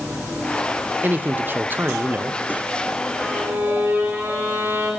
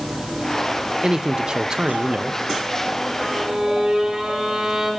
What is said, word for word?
Anything to kill time, you know.